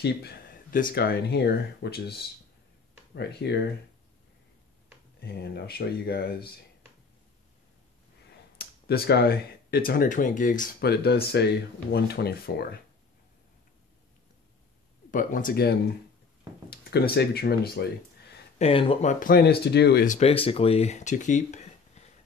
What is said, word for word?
keep this guy in here, which is right here, and I'll show you guys. This guy, it's one hundred twenty gigs, but it does say one twenty-four. But once again, it's going to save you tremendously. And what my plan is to do is basically to keep